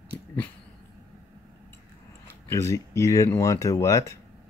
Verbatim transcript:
Because you didn't want to what?